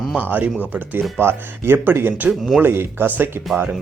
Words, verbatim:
அம்மா அறிமுகப்படுத்தி இருப்பார். எப்படி என்று மூளையை கசக்கி பாருங்கள்.